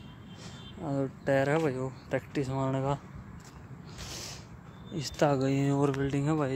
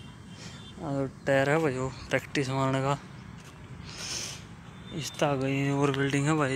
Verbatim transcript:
Tyre है भाई वो प्रैक्टिस मारने का। इस आ गई और बिल्डिंग है भाई।